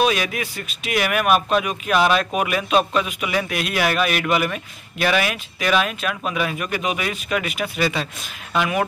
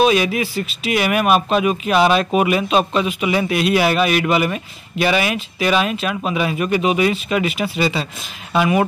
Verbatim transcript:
तो यदि साठ एम एम आपका जो कि आ रहा है कोर लेंथ, तो आपका दोस्तों लेंथ यही आएगा एट वाले में ग्यारह इंच, तेरह इंच एंड पंद्रह इंच, जो कि दो दो इंच का डिस्टेंस रहता है। एंड